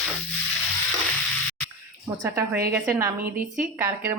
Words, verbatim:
মোছাটা হয়ে গেছে, নামিয়ে দিচ্ছি। কালকের